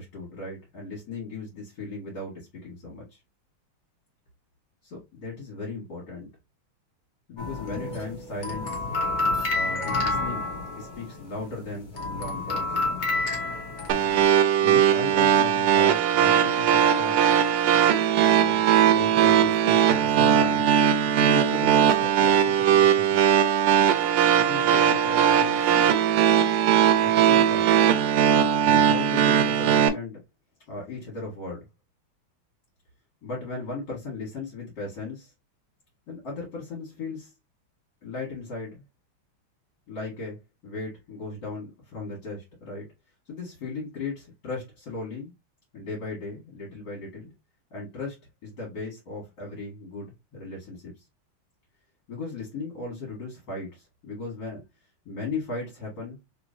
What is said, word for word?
understood, right? And listening gives this feeling without speaking so much. So that is very important because many times silence uh, in listening speaks louder than long talks. Because silence uh, each other of word. But when one person listens with patience, then other person feels light inside, like a weight goes down from the chest, right? So this feeling creates trust slowly, day by day, little by little, and trust is the base of every good relationships. Because listening also reduces fights. Because when many fights happen